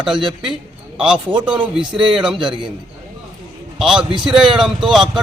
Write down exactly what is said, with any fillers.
మాటలు చెప్పి ఆ ఫోటోను విసిరేయడం జరిగింది. ఆ విసిరేయడంతో అక్కడ